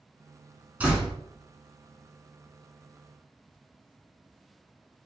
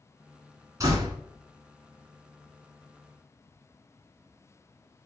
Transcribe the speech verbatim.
(no speech)